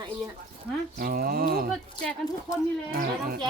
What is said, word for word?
ไอเนี่ยฮะอ๋อก็แจกกันทุกคนนี่แหละ